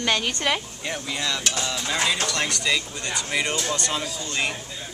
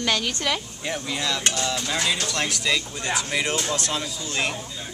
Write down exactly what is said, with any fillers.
Menu today? Yeah, we have uh, marinated flank steak with a tomato balsamic coulis,